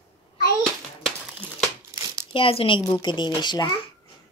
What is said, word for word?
हे अजून एक बुके देवेशला.